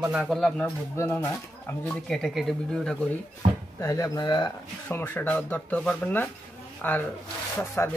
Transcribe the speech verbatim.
না করলে আপনারা বুঝবেনও না। আমি যদি কেটে কেটে ভিডিওটা করি তাহলে আপনারা সমস্যাটা ধরতেও পারবেন না আর